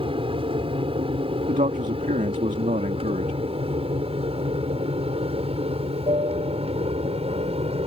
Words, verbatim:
The doctor's appearance was not encouraging.